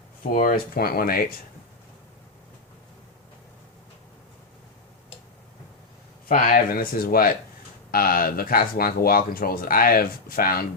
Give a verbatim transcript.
four is zero point one eight. five, and this is what uh, the Casablanca wall controls that I have found